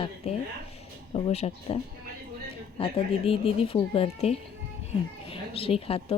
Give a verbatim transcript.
लागते, बघू शकता. आता दीदी दीदी फू करते, श्री खातो.